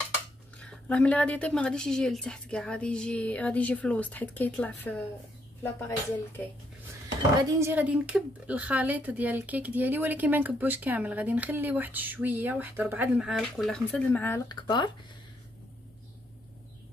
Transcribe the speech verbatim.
راه ملي غادي يطيب ما غاديش يجي لتحت كاع، غادي يجي غادي يجي في الوسط حيت كيطلع في في لاباري ديال الكيك. غادي نجي غادي نكب الخليط ديال الكيك ديالي، ولكن ما نكبوش كامل، غادي نخلي واحد شويه، واحد ربعة المعالق ولا خمسة المعالق كبار